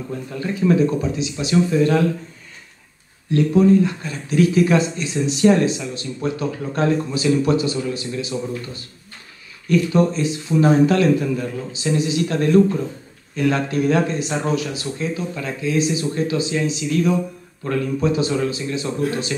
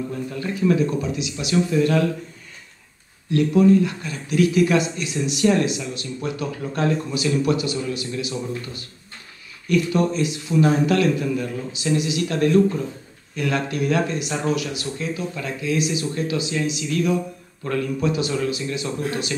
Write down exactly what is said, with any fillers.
cuenta. El régimen de coparticipación federal le pone las características esenciales a los impuestos locales, como es el impuesto sobre los ingresos brutos. Esto es fundamental entenderlo. Se necesita de lucro en la actividad que desarrolla el sujeto para que ese sujeto sea incidido por el impuesto sobre los ingresos brutos.